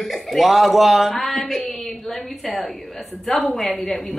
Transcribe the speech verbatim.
Wagwan. I mean, let me tell you, that's a double whammy that we